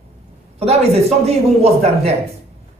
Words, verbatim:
So that means it's something even worse than death.